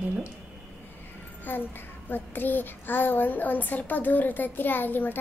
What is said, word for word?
ಏನು? ಒಂದು ಸ್ವಲ್ಪ ದೂರ ಇರ್ತೈತಿ ಅಲ್ಲಿ ಮಠ